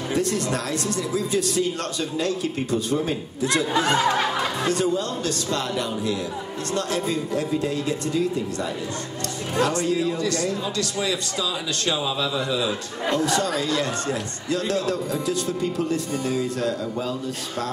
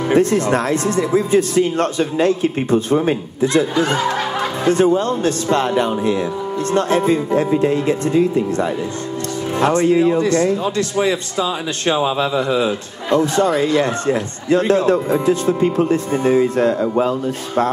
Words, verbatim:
This is nice, isn't it? We've just seen lots of naked people swimming. There's a, there's a, there's a wellness spa down here. It's not every every day you get to do things like this. How are you? You okay? Oddest, oddest way of starting a show I've ever heard. Oh, sorry. Yes, yes. You know, no, no, just for people listening, there is a, a wellness spa.